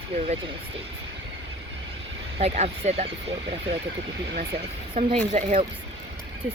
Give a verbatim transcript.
your original state. Like I've said that before, but I feel like I could repeat myself. Sometimes it helps to